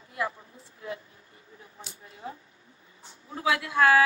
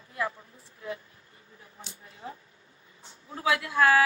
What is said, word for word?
आपको screen point कर good bye.